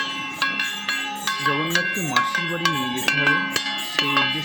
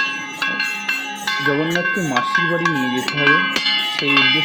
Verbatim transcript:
জগন্নাথকে মাসির বাড়ি নিয়ে যেতে হবে সেই উদ্দেশ্যে